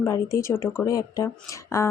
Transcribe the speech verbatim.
বাড়িতেই ছোট করে একটা